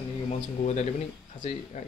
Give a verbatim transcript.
अनि मनसङको ओदाले पनि खासै